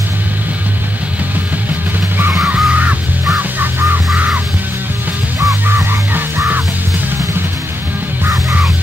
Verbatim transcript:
(no speech)